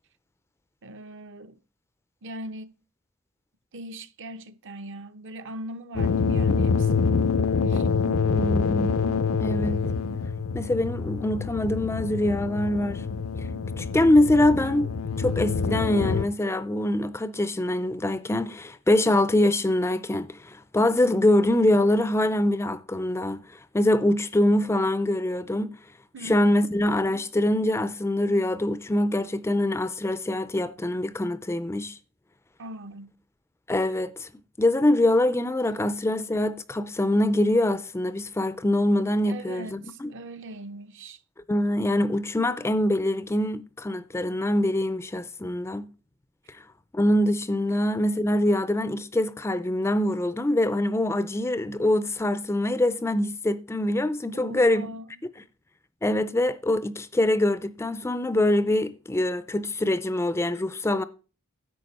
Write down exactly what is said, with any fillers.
Ee, Yani değişik gerçekten ya. Böyle anlamı var gibi yani hepsinin. Evet. Mesela benim unutamadığım bazı rüyalar var. Küçükken mesela ben çok eskiden yani mesela bu kaç yaşındayken beş altı yaşındayken bazı gördüğüm rüyaları halen bile aklımda. Mesela uçtuğumu falan görüyordum. Şu an Hmm. mesela araştırınca aslında rüyada uçmak gerçekten hani astral seyahat yaptığının bir kanıtıymış. Aa, Evet. Ya zaten rüyalar genel olarak astral seyahat kapsamına giriyor aslında. Biz farkında olmadan yapıyoruz evet, ama. öyleymiş. Ee, Yani uçmak en belirgin kanıtlarından biriymiş aslında. Onun dışında mesela rüyada ben iki kez kalbimden vuruldum ve hani o acıyı, o sarsılmayı resmen hissettim biliyor musun? Çok garip. Aa, Evet ve o iki kere gördükten sonra böyle bir e, kötü sürecim oldu yani ruhsal.